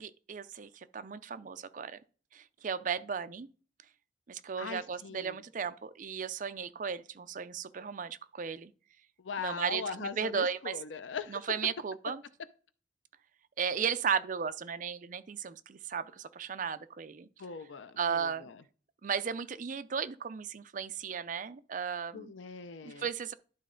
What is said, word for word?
Que eu sei que tá muito famoso agora, que é o Bad Bunny, mas que eu Ai, já gosto dele há sim. muito tempo, e eu sonhei com ele, tive um sonho super romântico com ele. Meu Uau, marido que me arrasou na perdoe, mas escolha. não foi minha culpa. Eh, e ele sabe que eu gosto, não é nem ele nem tem ciúmes, que ele sabe que eu sou apaixonada com ele. Boa, Hã, boa. mas é muito e é doido como isso influencia, né, hã, É. influencia